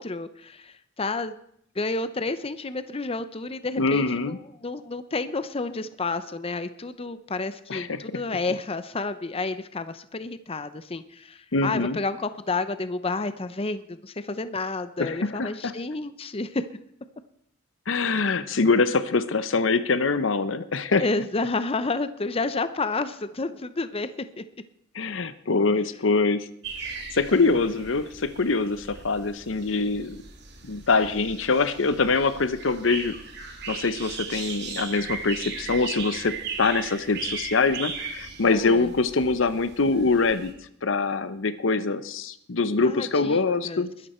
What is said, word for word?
outro, tá, ganhou três centímetros de altura e de repente Uhum. não não não tem noção de espaço, né, aí tudo parece que tudo erra, sabe. Aí ele ficava super irritado, assim: "Ai, vou Uhum. pegar um copo d'água, derruba, ai, tá vendo, não sei fazer nada", e eu falava: "Gente". Segura essa frustração aí que é normal, né. Exato, já já passa, tá tudo bem. Pois, pois. Isso é curioso, viu. Isso é curioso, essa fase, assim, de da gente. Eu acho que eu também é uma coisa que eu vejo, não sei se você tem a mesma percepção ou se você tá nessas redes sociais, né, mas eu Hum. costumo usar muito o Reddit pra ver coisas dos grupos Ah, que eu gosto. dicas.